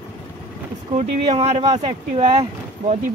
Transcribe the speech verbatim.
scooty भी हमारे पास Activa है, बहुत ही